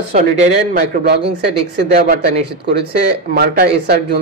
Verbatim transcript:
সলিডেরিয়ান microblogging site এক্সে দেওয়া বার্তা নিশ্চিত করেছে মাল্টা এসআর